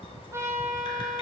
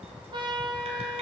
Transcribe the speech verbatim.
(no speech)